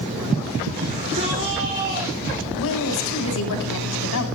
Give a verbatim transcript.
Will is too busy working on his development.